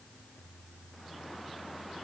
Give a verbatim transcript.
(no speech)